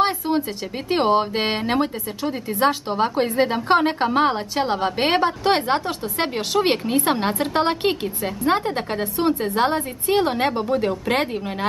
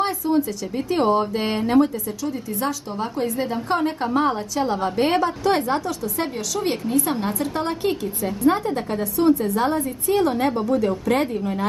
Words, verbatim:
Moje sunce će biti ovdje. Nemojte se čuditi zašto ovako izgledam kao neka mala ćelava beba. To je zato što sebi još uvijek nisam nacrtala kikice. Znate da kada sunce zalazi cijelo nebo bude u predivnoj